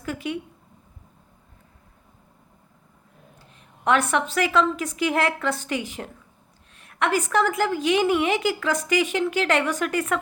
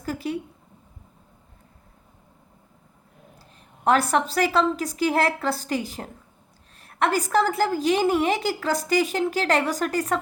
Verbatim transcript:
की और सबसे कम किसकी है, क्रस्टेशियन। अब इसका मतलब ये नहीं है कि क्रस्टेशियन की डाइवर्सिटी सब